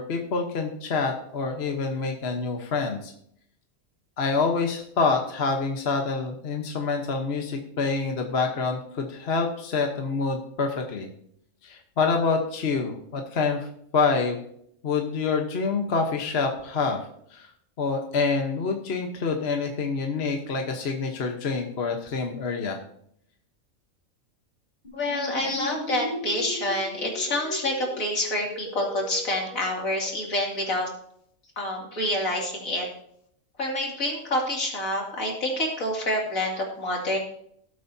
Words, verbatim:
people can chat or even make a new friends. I always thought having subtle instrumental music playing in the background could help set the mood perfectly. What about you? What kind of vibe would your dream coffee shop have? Or, and would you include anything unique like a signature drink or a themed area? Well, I love that vision. It sounds like a place where people could spend hours even without um, realizing it. For my dream coffee shop, I think I'd go for a blend of modern